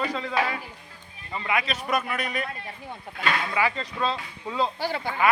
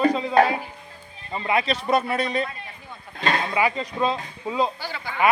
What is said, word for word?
ನಮ್ಮ ರಾಕೇಶ್ ಬ್ರೋ ನೋಡಿ ಇಲ್ಲಿ ನಮ್ಮ ರಾಕೇಶ್ ಬ್ರೋ ಫುಲ್ಲು